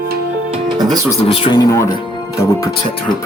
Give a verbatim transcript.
And this was the restraining order that would protect her